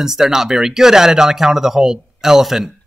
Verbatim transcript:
since they're not very good at it on account of the whole elephant